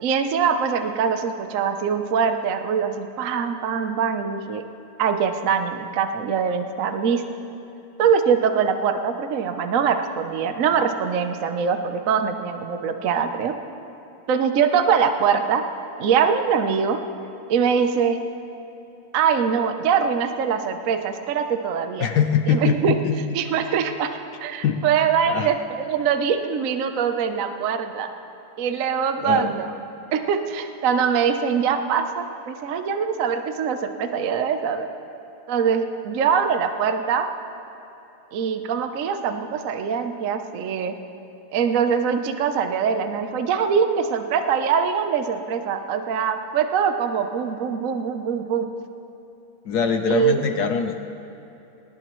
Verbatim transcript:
Y encima, pues, en mi casa se escuchaba así un fuerte ruido, así pam, pam, pam, y dije: "Ah, ya están en mi casa, ya deben estar listos". Entonces yo toco la puerta porque mi mamá no me respondía, no me respondían mis amigos porque todos me tenían como bloqueada, creo. Entonces yo toco la puerta y abre un amigo y me dice: "Ay, no, ya arruinaste la sorpresa, espérate todavía". Y me, y me deja, me deja esperando diez minutos en la puerta. Y luego cuando, Claro. cuando me dicen: "Ya pasa", me dicen: "Ay, ya debes saber que es una sorpresa, ya debes saber". Entonces yo abro la puerta y como que ellos tampoco sabían qué hacer. Entonces un chico salió de la nada y dijo: "Ya díganme sorpresa, ya díganme sorpresa". O sea, fue todo como pum, pum, pum, pum, pum, pum. O sea, literalmente Y quedaron